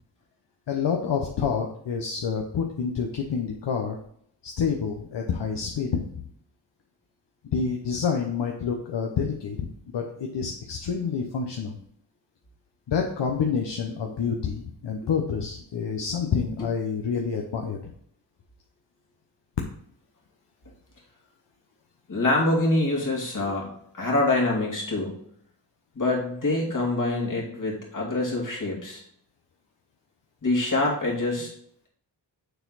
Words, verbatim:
A lot of thought is uh, put into keeping the car stable at high speed. The design might look uh, delicate, but it is extremely functional. That combination of beauty and purpose is something I really admire. Lamborghini uses uh, aerodynamics too, but they combine it with aggressive shapes. The sharp edges